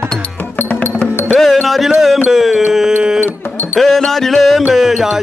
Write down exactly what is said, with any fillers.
Eh, na dilembe, eh, na dilembe, ya.